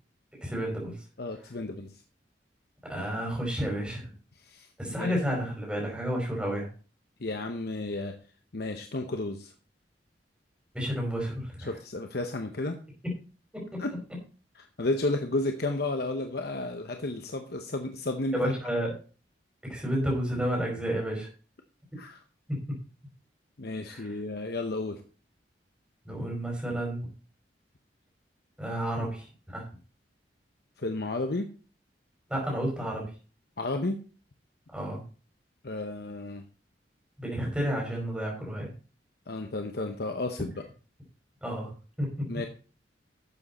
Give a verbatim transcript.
اكسبندبلز. اه اكسبندبلز. آه خش يا باشا. بس حاجة سهلة، خلي بالك حاجة مشهورة أوي. يا عم يا- ماشي، توم كروز. ميشن امبوسيبل. شفت س- في اسهل من كده؟ ما قدرتش اقول لك الجزء الكام بقى، ولا اقول لك بقى هات السب السب السب نيم يا بتاعه. باشا اكسبندبلز ده من أجزاء يا باشا. ماشي، يلا قول. نقول مثلا آه عربي. ها. فيلم عربي. لا أنا قلت عربي. عربي. اه. آه... بنخترع عشان نضيع كل وقت. انت انت انت قاصد بقى. اه. ماشي.